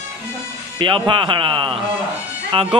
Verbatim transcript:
不要怕啦，阿公。